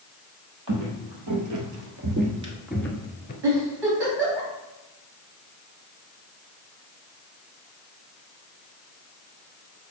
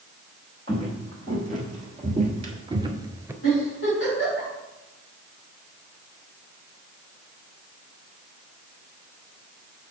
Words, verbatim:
(no speech)